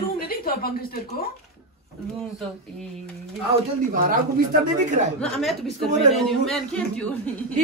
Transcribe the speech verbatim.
Room नहीं दिखता पंकज तेरे को? रूम तो आओ जल्दी बाहर, आपको बिस्तर नहीं दिख रहा है? मैं तो बिस्तर में नहीं हूँ, मैं खेलती हूँ।